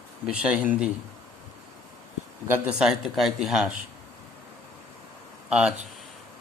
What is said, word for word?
विषय हिंदी, गद्य साहित्य का इतिहास। आज